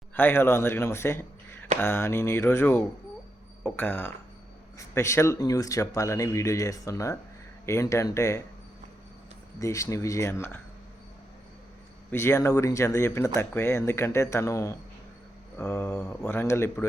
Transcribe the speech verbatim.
Hi hello అందరికీ నమస్తే. నేను ఈరోజు ఒక స్పెషల్ న్యూస్ చెప్పాలని వీడియో చేస్తున్నా. ఏంటంటే దేశిని విజయ్ అన్న విజయ్ అన్న గురించి ఎంత చెప్పినా తక్కువే. ఎందుకంటే తను వరంగల్ ఇప్పుడు